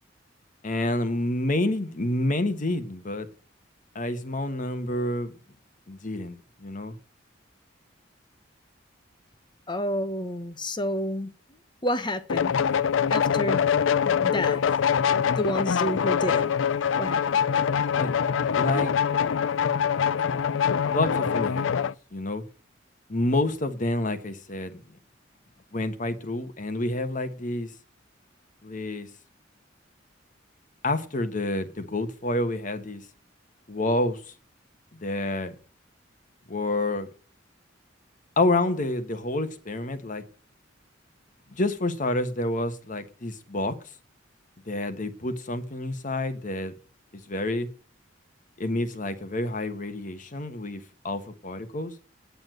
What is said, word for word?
and many many did, but a small number didn't. You know, Oh, so what happened after that? The ones who who did. What happened? like lots of things happens. You know, most of them, like I said, went right through, and we have like this this after the the gold foil, we had these walls that were around the the whole experiment. Like, just for starters, there was like this box that they put something inside that is very emits like a very high radiation with alpha particles,